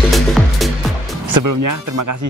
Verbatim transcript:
Sebelumnya, terima kasih